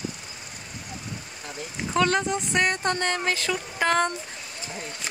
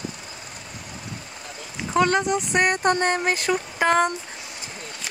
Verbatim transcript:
Kolla så söt han är med skjortan.